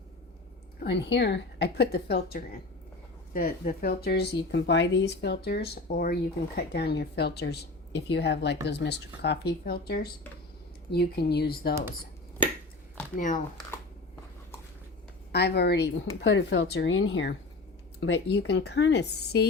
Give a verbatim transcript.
on here, I put the filter in. The, the filters, you can buy these filters, or you can cut down your filters. If you have like those Mister Coffee filters, you can use those. Now, I've already put a filter in here, but you can kind of see